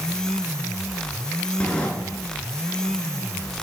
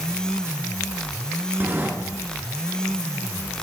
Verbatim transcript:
(no speech)